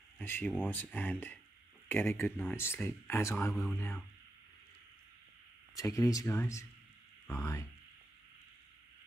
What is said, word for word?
as she was and get a good night's sleep, as I will now. Take it easy, guys. Bye.